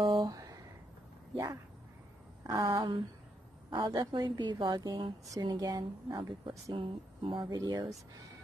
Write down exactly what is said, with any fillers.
So yeah, um, I'll definitely be vlogging soon again. I'll be posting more videos.